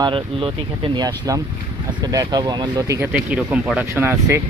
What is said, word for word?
আমার লতি খেতে নিয়ে আসলাম। আজকে দেখাবো আমার লতি খেতে কীরকম প্রোডাকশন আছে।